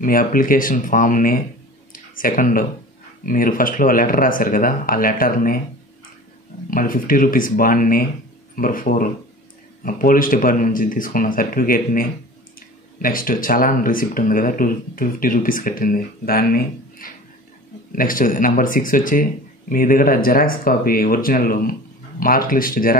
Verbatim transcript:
మీ application ఫామ్ని, second మీరు ఫస్ట్లో లెటర్ రాశారు కదా ఆ లెటర్ని, మళ్ళీ ఫిఫ్టీ రూపీస్ బాండ్ని, నెంబర్ ఫోర్ పోలీస్ డిపార్ట్మెంట్ నుంచి తీసుకున్న సర్టిఫికేట్ని, నెక్స్ట్ చలాన్ రిసిప్ట్ ఉంది కదా టూ టూ ఫిఫ్టీ రూపీస్ కట్టింది దాన్ని, నెక్స్ట్ నెంబర్ సిక్స్ వచ్చి మీ దగ్గర xerox copy original mark list xerox